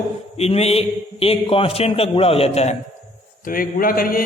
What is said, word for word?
इनमें एक एक कांस्टेंट का गुणा हो जाता है। तो एक गुणा करिए